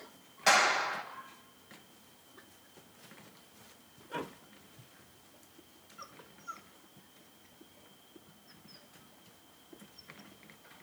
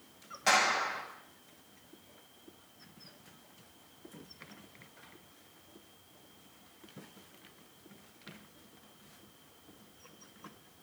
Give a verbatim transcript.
(no speech)